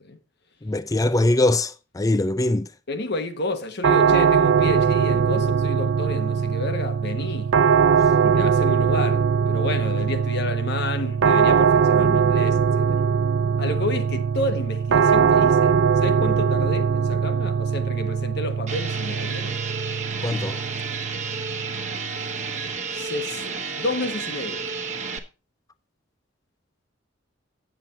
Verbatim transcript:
Investigar cualquier cosa. Ahí, lo que pinte. Vení cualquier cosa. Yo le digo, che, tengo un PhD en cosas, soy doctor en no sé qué verga. Vení y te hacemos un lugar. Pero bueno, debería estudiar alemán, debería perfeccionar mi inglés, etcétera. A lo que voy es que toda la investigación que hice, ¿sabes cuánto tardé en sacarla? O sea, entre que presenté los papeles y me quedé. ¿Cuánto? Ses- Dos meses y medio.